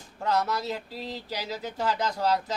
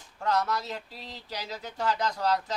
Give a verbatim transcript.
ਭਰਾ ਮਾਂ ਦੀ ਹੱਟੀ ਚੈਨਲ ਤੇ ਤੁਹਾਡਾ ਸਵਾਗਤ ਹੈ।